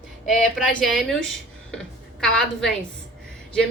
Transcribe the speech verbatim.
É, para Gêmeos, calado vence.